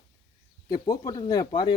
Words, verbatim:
કે પોપટને પારે